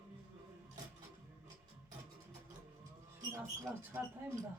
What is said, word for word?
Şimdi askılar çıkartayım da.